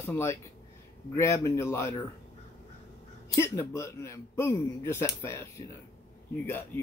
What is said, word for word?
Nothing like grabbing your lighter, hitting the button, and boom, just that fast, you know. You got you.